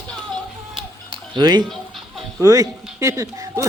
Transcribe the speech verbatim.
เฮ้ยเฮ้ย